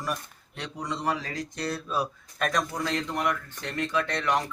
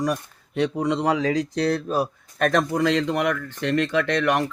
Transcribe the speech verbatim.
पूर्ण हे पूर्ण तुम्हाला लेडीजचे आयटम पूर्ण येईल. तुम्हाला सेमी कट आहे, लॉंग